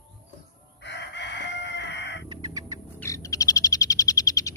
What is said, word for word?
(no speech)